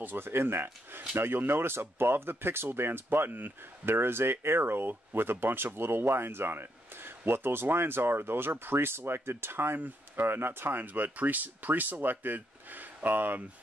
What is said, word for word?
within that. Now you'll notice above the Pixel Dance button there is a arrow with a bunch of little lines on it. What those lines are, those are pre-selected time, uh, not times, but pre pre-selected um,